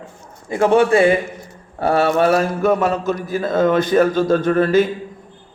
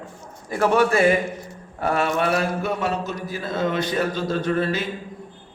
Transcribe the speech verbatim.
ఇకపోతే వాళ్ళ ఇంకో మనం కొన్ని విషయాలు చూద్దాం చూడండి.